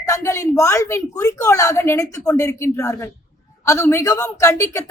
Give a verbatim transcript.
தங்களின் வாழ்வின் குறிக்கோளாக நினைத்துக் கொண்டிருக்கின்றார்கள். அது மிகவும் கண்டிக்க